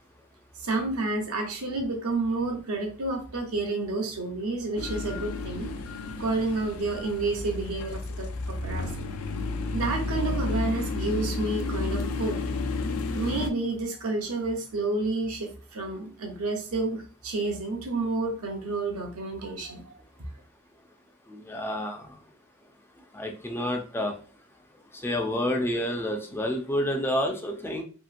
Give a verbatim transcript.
Some fans actually become more productive after hearing those stories, which is a good thing, calling out the invasive behavior of the paparazzi. That kind of awareness gives me kind of hope. Maybe this culture will slowly shift from aggressive chasing to more controlled documentation. Yeah, I cannot uh, say a word here. That's well put, and I also think